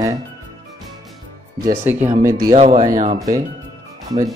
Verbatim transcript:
है जैसे कि हमें दिया हुआ है यहाँ पे हमें